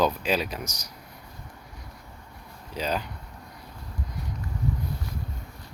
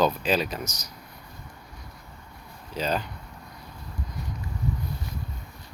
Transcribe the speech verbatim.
of elegance. Yeah.